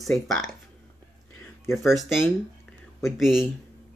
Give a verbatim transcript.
say five. Your first thing would be